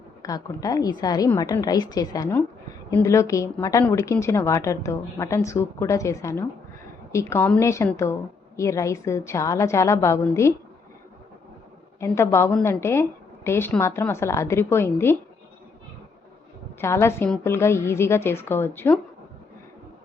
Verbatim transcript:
కాకుండా ఈసారి mutton rice చేశాను. ఇందులోకి మటన్ ఉడికించిన వాటర్తో మటన్ సూప్ కూడా చేశాను. ఈ కాంబినేషన్తో ఈ రైస్ చాలా చాలా బాగుంది. ఎంత బాగుందంటే టేస్ట్ మాత్రం అసలు అదిరిపోయింది. చాలా సింపుల్గా ఈజీగా చేసుకోవచ్చు.